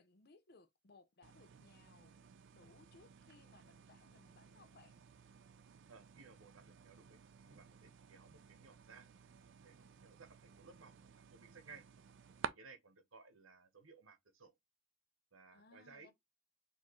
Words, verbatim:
Bạn biết được bột đã được nhào đủ trước khi mà mình tạo thành bánh không bạn? Ờ, khi mà bột đã được nhào đủ ấy, thì bạn có thể kéo một miếng nhỏ ra để kéo ra thành một lớp mỏng và không bị rách ngay. Cái này còn được gọi là dấu hiệu màng cửa sổ. Và ngoài ra À, ấy,